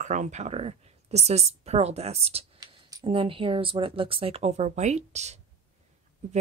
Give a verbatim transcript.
chrome powder. This is Pearl Dust. And then here's what it looks like over white.